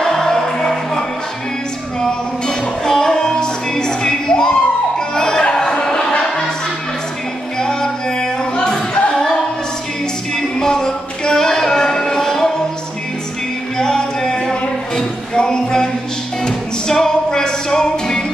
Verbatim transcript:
Don't